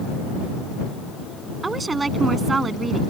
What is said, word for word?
I wish I liked more solid reading.